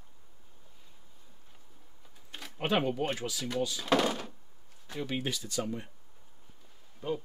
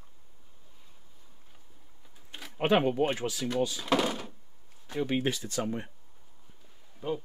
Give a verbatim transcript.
I don't know what wattage was this thing was. It'll be listed somewhere.